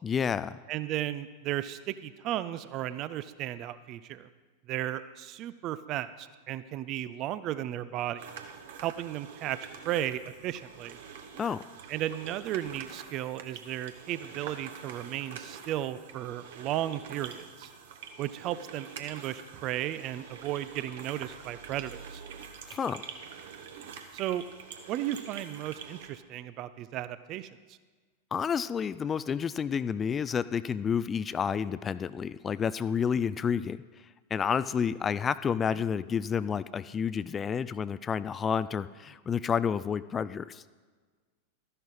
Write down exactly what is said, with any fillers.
Yeah. And then their sticky tongues are another standout feature. They're super fast and can be longer than their body, helping them catch prey efficiently. Oh. And another neat skill is their capability to remain still for long periods, which helps them ambush prey and avoid getting noticed by predators. Huh. So, what do you find most interesting about these adaptations? Honestly, the most interesting thing to me is that they can move each eye independently. Like, that's really intriguing. And honestly, I have to imagine that it gives them like a huge advantage when they're trying to hunt or when they're trying to avoid predators.